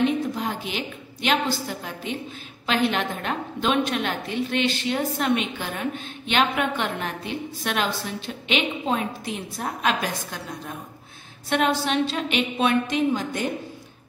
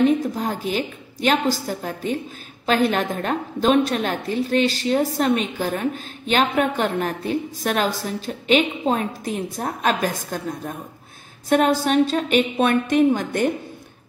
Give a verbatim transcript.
गणित भाग एक या पुस्तकातील पहिला धडा दोन चलातील रेषीय समीकरण या प्रकरणातील सराव संच एक पॉइंट तीन चा अभ्यास करणार आहोत। सराव संच एक पॉइंट तीन मध्ये